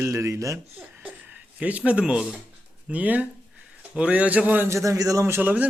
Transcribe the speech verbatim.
elleriyle. Geçmedi mi oğlum? Niye? Orayı acaba önceden vidalamış olabilir mi?